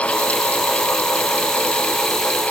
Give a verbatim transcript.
(no speech)